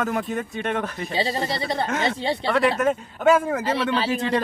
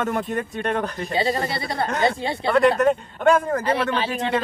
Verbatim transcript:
मधुमक्खी देख चींटे को कैसे करा कैसे करा यस यस अबे देख ले अबे ऐसे नहीं गेम मधुमक्खी चींटे